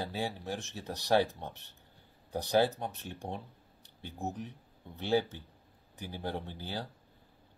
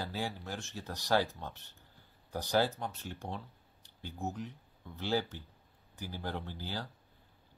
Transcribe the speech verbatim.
νέα ενημέρωση για τα sitemaps. Τα sitemaps λοιπόν, η Google βλέπει την ημερομηνία